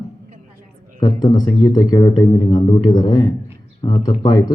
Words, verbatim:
ಕರ್ತನ ಸಂಗೀತ ಕೇಳೋ ಟೈಮಿಗೆ ಹಿಂಗೆ ಅಂದ್ಬಿಟ್ಟಿದ್ದಾರೆ, ತಪ್ಪಾಯಿತು.